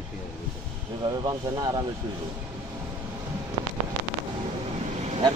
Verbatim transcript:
যেভাবে বাঁধছে না আরামে শুইব।